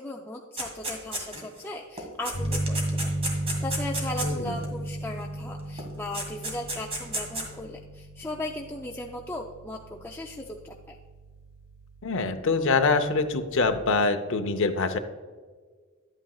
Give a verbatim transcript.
গ্রহণ ছাত্রদের ভাষা চর্চায় আগ্রহী করতে পারে। তাছাড়া খেলাধুলা, পরিষ্কার রাখা বা ডিজিটাল প্ল্যাটফর্ম ব্যবহার করলে সবাই কিন্তু নিজের মতো মত প্রকাশের সুযোগটা পায়। হ্যাঁ, তো যারা আসলে চুপচাপ বা একটু নিজের ভাষা